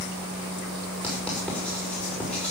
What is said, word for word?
(no speech)